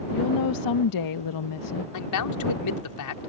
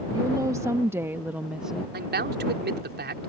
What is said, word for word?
You'll know someday, little missy. I'm bound to admit the fact